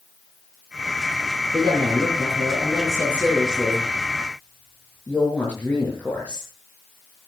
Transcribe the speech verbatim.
Again, I looked at her and then said seriously, "You'll want green, of course."